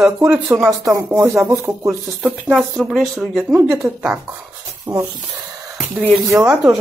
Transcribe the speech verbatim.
Курица у нас там, ой, забыл, сколько курицы, сто пятнадцать рублей, что ли, где-то, ну, где-то так, может, две взяла тоже.